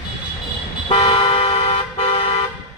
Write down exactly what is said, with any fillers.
(no speech)